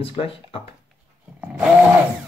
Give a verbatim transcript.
Bis gleich, ab.